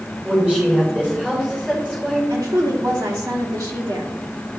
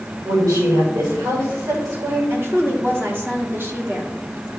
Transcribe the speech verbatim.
Wouldn't she have this house set square? And truly was I son of the she-bear.